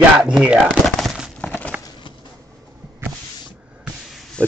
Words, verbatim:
gotten here?